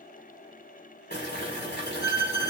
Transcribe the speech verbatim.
(no speech)